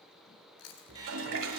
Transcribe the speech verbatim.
(no speech)